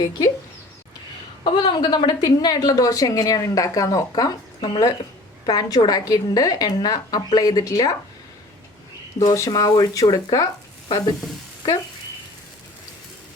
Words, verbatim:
അപ്പോൾ നമുക്ക് നമ്മുടെ തിന്നായിട്ടുള്ള ദോശ എങ്ങനെയാണ് ഉണ്ടാക്കാൻ നോക്കാം. നമ്മൾ പാൻ ചൂടാക്കിയിട്ടുണ്ട്, എണ്ണ അപ്ലൈ ചെയ്തിട്ടില്ല. ദോശമാവ് ഒഴിച്ചു കൊടുക്കുക. പതുക്കെ